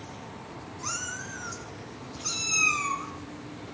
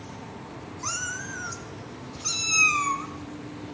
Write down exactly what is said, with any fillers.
(no speech)